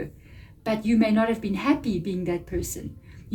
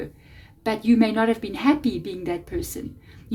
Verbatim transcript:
but you may not have been happy being that person.